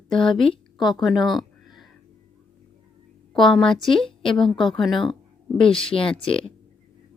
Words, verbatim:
রাখতে হবে, কখনো কম আঁচে এবং কখনো বেশি আঁচে।